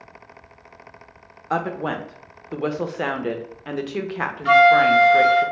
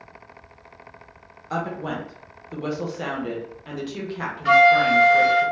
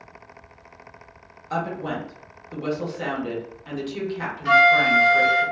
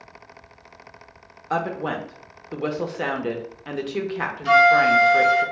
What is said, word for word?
Up it went, the whistle sounded, and the two captains sprang straight for